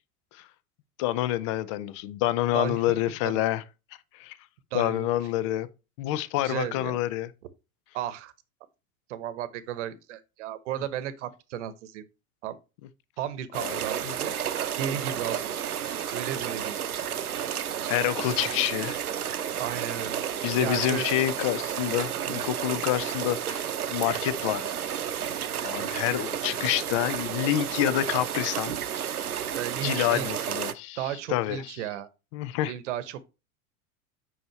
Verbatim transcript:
Danone nereden diyorsun? Danone anıları falan. Danone anıları. Buz parmak anıları. Ah. Zamanlar ne kadar güzel. Ya bu arada ben de kapitan hastasıyım. Tam, tam bir kapitan hastası. Deli gibi hastası. Öyle böyle değil. Her okul çıkışı. Aynen öyle. Bize yani bizim evet. şeyin karşısında, ilkokulun karşısında market var. Her çıkışta Link ya da Kaprisan. Cilal. Daha çok Tabii. Link ya. Benim daha çok